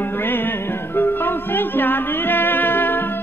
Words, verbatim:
တွင်ခုံစင်းချသည်